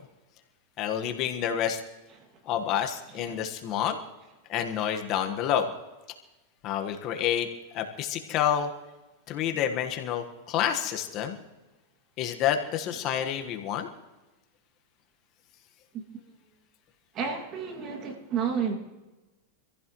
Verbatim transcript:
and leaving the rest of us in the smog and noise down below. Uh, we'll create a physical three-dimensional class system. Is that the society we want? Every new technology